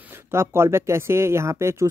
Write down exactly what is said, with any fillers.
तो आप call back कैसे यहाँ पे चूज